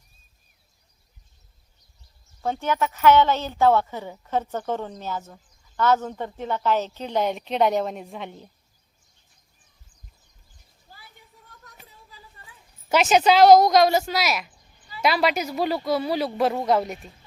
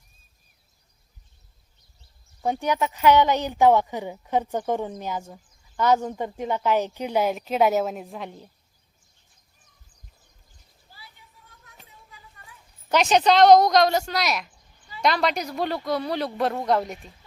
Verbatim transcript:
पण ती आता खायला येईल तवा खरं खर्च करून मी अजून अजून तर तिला काय किडा किडाल्यावानीच झाली. कशाचं आवा उगावलंच नाही, टांबाटीच बुलूक मुलूक भर उगावले ती.